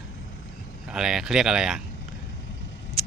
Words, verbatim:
อะไรเขาเรียกอะไรอ่ะ